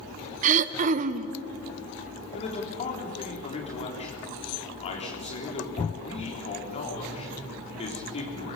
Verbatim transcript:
The topography of intellectual, I should say the what we call knowledge, is ignorant.